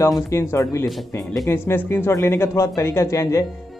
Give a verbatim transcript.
हम स्क्रीनशॉट भी ले सकते हैं, लेकिन इसमें स्क्रीनशॉट लेने का थोड़ा तरीका चेंज है।